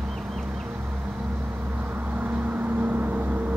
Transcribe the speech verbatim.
(no speech)